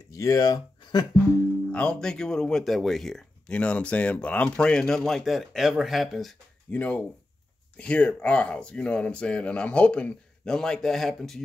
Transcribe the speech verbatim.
Yeah, I don't think it would have went that way here. You know what I'm saying? But I'm praying nothing like that ever happens, you know, here at our house. You know what I'm saying? And I'm hoping nothing like that happened to you.